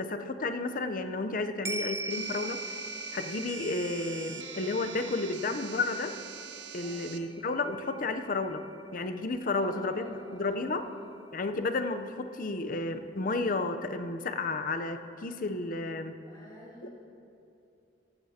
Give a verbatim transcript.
بس هتحطي عليه مثلا، يعني لو انت عايزه تعملي ايس كريم فراوله هتجيبي آه اللي هو الباكو اللي بيتباع من بره ده بالفراوله وتحطي عليه فراوله، يعني تجيبي فراوله تضربيها تضربيها يعني انت بدل ما تحطي آه ميه مسقعه على كيس ال